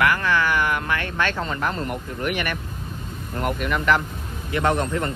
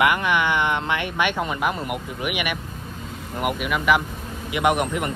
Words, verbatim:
Bán uh, máy máy không mình bán mười một triệu rưỡi nha anh em, mười một triệu năm trăm chưa bao gồm phí vận